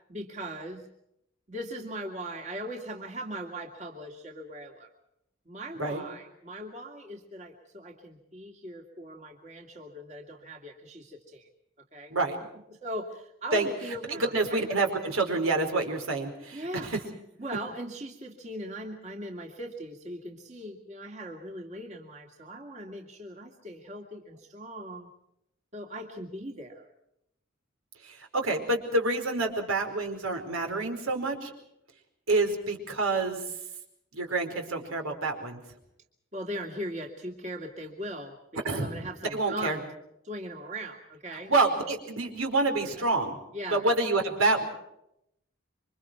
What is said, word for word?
because this is my why. I always have I have my why published everywhere I look. My Right. why my why is that I so I can be here for my grandchildren that I don't have yet 'cause she's fifteen, okay? Right. So, I wanna be Thank thank around, goodness we right? didn't have grandchildren yet is what you're saying. Yeah. Well, and she's fifteen and I'm I'm in my fifties, so you can see, you know, I had her really late in life, so I wanna make sure that I stay healthy and strong so I can be there. Okay, but the reason that the bat wings aren't mattering so much is because your grandkids don't care about bat wings. Well, they aren't here yet to care, but they will because I'm gonna have They some won't fun care. swinging them around, okay? Well, y y you wanna be strong, Yeah. but whether you have bat